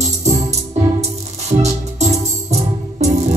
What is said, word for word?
(no speech)